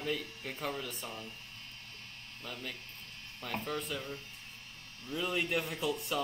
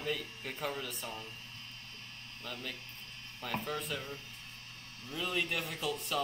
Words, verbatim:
make a cover this song. I make my first ever really difficult song.